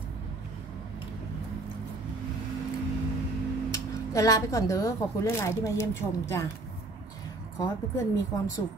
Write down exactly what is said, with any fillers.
เดี๋ยวลาไปก่อนเด้อขอบคุณหลายๆที่มาเยี่ยมชมจ้ะขอให้เพื่อนๆมีความสุข